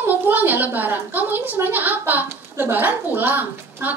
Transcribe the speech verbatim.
Mau pulang ya lebaran. Kamu ini sebenarnya apa? Lebaran pulang. Nah,